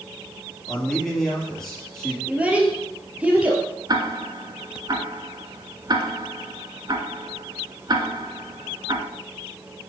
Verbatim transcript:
On leaving the office, she... You ready? Here we go.